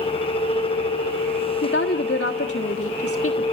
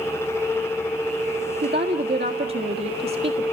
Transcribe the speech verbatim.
He thought it a good opportunity to speak